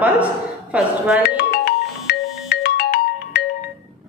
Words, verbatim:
First one is